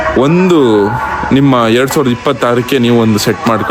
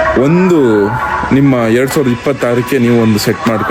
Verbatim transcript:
ಒಂದು ನಿಮ್ಮ ಎರಡು ಸಾವಿರದ ಇಪ್ಪತ್ತಾರಕ್ಕೆ ನೀವು ಒಂದು ಸೆಟ್ ಮಾಡ್ಕೊಂಡು